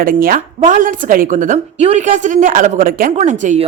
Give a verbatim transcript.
അടങ്ങിയ വാൾനട്ട്സ് കഴിക്കുന്നതും യൂറിക് ആസിഡിന്റെ അളവ് കുറയ്ക്കാൻ ഗുണം ചെയ്യും.